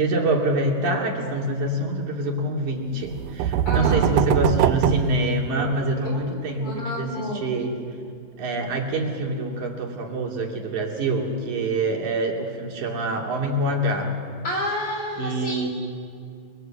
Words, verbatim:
Eu já vou aproveitar que estamos nesse assunto para fazer o convite. Não sei se você gosta de ir no cinema, mas eu tô há muito tempo querendo assistir é, aquele filme de um cantor famoso aqui do Brasil, que é, o filme se chama Homem com H. Ah, sim! E